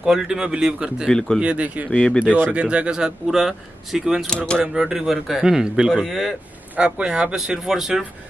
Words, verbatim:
Quality में believe करते हैं। बिल्कुल, ये देखिए, तो ये भी देख सकते हो, ऑर्गेन्जा के साथ पूरा सीक्वेंस वर्क और एम्ब्रॉयडरी वर्क है। बिल्कुल, और ये आपको यहाँ पे सिर्फ और सिर्फ